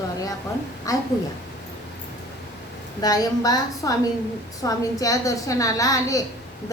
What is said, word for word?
द्वारे आपण ऐकूया. दायंबा स्वामी स्वामींच्या दर्शनाला आले.